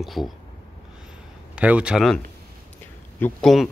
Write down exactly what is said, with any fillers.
구, 배우차는 육십